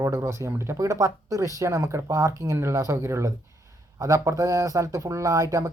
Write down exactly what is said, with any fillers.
Road cross ചെയ്യാൻ വേണ്ടിയിട്ട്. അപ്പോൾ ഇവിടെ പത്ത് റിക്ഷയാണ് നമുക്ക് പാർക്കിങ്ങിനുള്ള സൗകര്യം ഉള്ളത്. അത് അപ്പുറത്തെ സ്ഥലത്ത് ഫുള്ളായിട്ട് നമുക്ക്